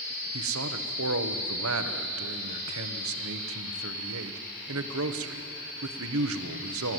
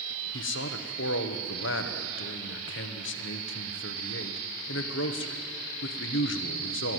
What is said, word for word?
He sought a quarrel with the latter during their canvass in eighteen thirty-eight in a grocery, with the usual result.